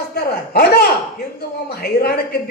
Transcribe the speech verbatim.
ಹೌದಾ ಹಿಂದೆ ಒಮ್ಮೆ ಹೈರಾಣಕ್ಕೆ